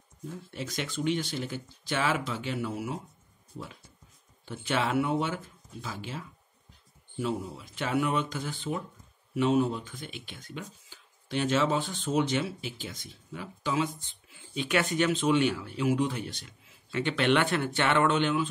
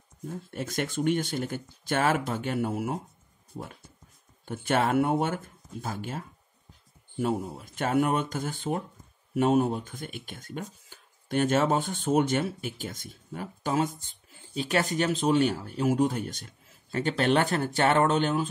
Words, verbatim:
x x उड़ी जैसे એટલે કે ચાર ભાગ્યા નવ નો વર્ગ તો ચાર નો વર્ગ ભાગ્યા નવ નો વર્ગ ચાર નો વર્ગ થશે સોળ નવ નો વર્ગ થશે એક્યાસી બરાબર તો અહીંયા જવાબ આવશે સોળ જેમ એક્યાસી બરાબર તો આમાં એક્યાસી જેમ સોળ નહીં આવે એ ઊંધું થઈ જશે કારણ કે પહેલા છે ને ચાર વાળો લેવાનો